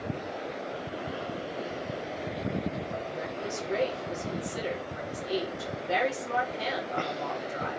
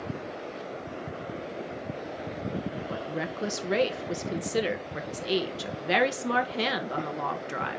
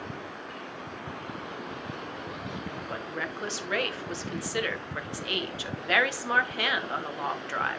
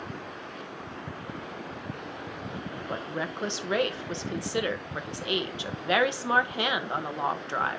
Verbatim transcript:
But Reckless Rafe was considered, for his age, a very smart hand on the log drive.